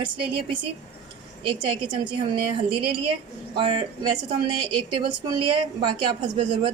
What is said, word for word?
मिर्च ले लिए पीसी, एक चाय की चमची हमने हल्दी ले लिए और वैसे तो हमने एक टेबल स्पून लिया है, बाकी आप हस्ब ज़रूरत